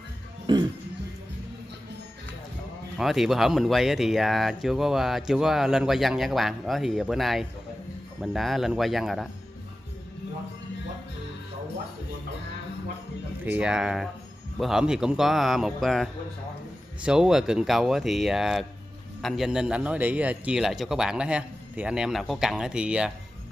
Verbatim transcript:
Đó thì bữa hổm mình quay thì à, chưa có chưa có lên quay văn nha các bạn. Đó thì bữa nay mình đã lên quay văn rồi đó. Thì à, bữa hổm thì cũng có một à, số cần câu thì à, anh Danh Ninh anh nói để chia lại cho các bạn đó ha. Thì anh em nào có cần thì